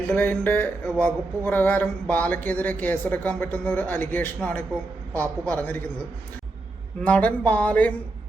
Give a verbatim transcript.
Child ലൈനിൻ്റെ വകുപ്പ് പ്രകാരം ബാലയ്ക്കെതിരെ കേസെടുക്കാൻ പറ്റുന്ന ഒരു അലിഗേഷനാണ് ഇപ്പം പാപ്പു പറഞ്ഞിരിക്കുന്നത്. നടൻ ബാലയും